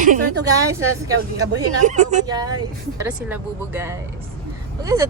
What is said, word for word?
So ito guys, kabuhin ako guys. Para sila bubo guys. Okay, sa